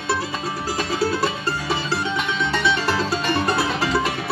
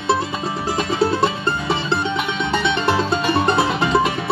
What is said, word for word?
(no speech)